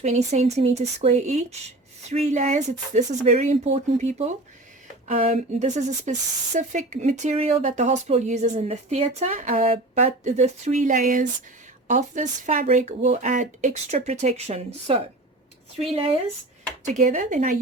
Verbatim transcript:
twenty centimeters square each, three layers. It's this is very important, people. Um, this is a specific material that the hospital uses in the theater, uh, but the three layers of this fabric will add extra protection. So three layers together, then I